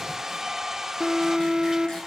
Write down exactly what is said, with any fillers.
(no speech)